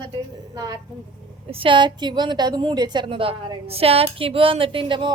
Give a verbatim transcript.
ഷാക്കിബ് വന്നിട്ട് അത് മൂടി വെച്ചിരുന്നതാ. ഷാക്കിബ് വന്നിട്ട് എന്റെ